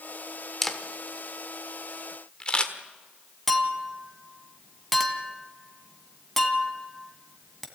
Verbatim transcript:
(no speech)